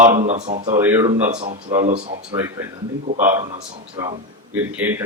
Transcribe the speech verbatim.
ఆరున్నర సంవత్సరాలు ఏడున్నర సంవత్సరాలు సంవత్సరం అయిపోయిందండి. ఇంకొక ఆరున్నర సంవత్సరాలు ఉంది. వీరికి ఏంటంటే